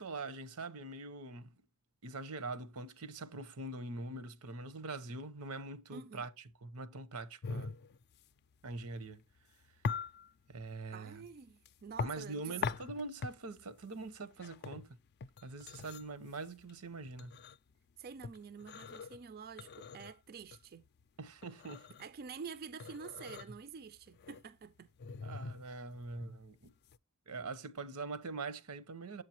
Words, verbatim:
pistolagem, sabe? É meio exagerado o quanto que eles se aprofundam em números, pelo menos no Brasil, não é muito Uhum. prático, não é tão prático a, a engenharia. Ai, Mas nossa, que... números, todo mundo sabe fazer, todo mundo sabe fazer conta. Às vezes você sabe ma- mais do que você imagina. Sei não, menino, meu raciocínio lógico é triste. É que nem minha vida financeira, não existe. Ah, não, não, não. É, Você pode usar a matemática aí para melhorar.